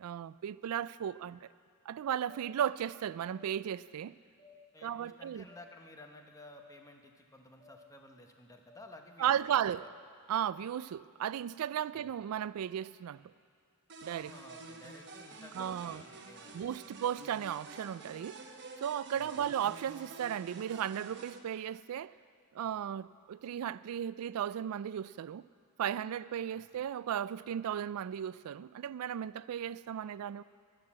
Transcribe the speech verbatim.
ఆహ్, people are ఫో అంటే, అంటే వాళ్ళ ఫీడ్‌లో వచ్చేస్తది మనం పే చేస్తే. పే చేసి కాబట్టి అంటే ఇందాకడ మీరన్నట్టుగా పేమెంట్ ఇచ్చి కొంతమంది సబ్‌స్క్రైబర్‌లు తెచ్చుకుంటారు కదా! అలాగే కాదు, వీడియోస్ కాదు. ఆ! వ్యూస్. అది ఇన్‌స్టాగ్రామ్‌కే నువ్వు మనం పే చేస్తున్నట్టు ఆహా! డైరెక్ట్. ఓకే. డైరెక్ట్ ఆ! ఇన్‌స్టాగ్రామ్‌కే మనకి పే బూస్ట్ చేస్తున్నట్టు. పోస్ట్ అనే ఆప్షన్ ఉంటది. సో, అక్కడ ఓకే. వాళ్ళు ఆప్షన్స్ ఇస్తారండి. మీరు వంద రూపీస్ పే చేస్తే ఆహ్, త్రీ హ త్రీ త్రీ థౌసండ్ మంది చూస్తారు. ఐదు వందలు పే చేస్తే ఓకే. ఒక పదిహేను వేల మంది చూస్తారు. అంటే మనం ఎంత పే చేస్తాం అనే దాన్ని